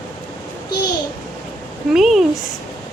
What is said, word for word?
কি মিস